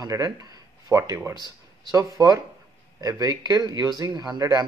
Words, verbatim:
one hundred forty watts. So for a vehicle using one hundred amp